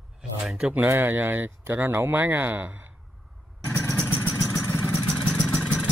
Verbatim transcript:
Rồi chút nữa cho nó nổ máy nha.